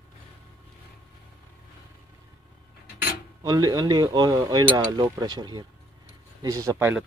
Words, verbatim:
Only only oil, oil uh, low pressure here. This is a pilot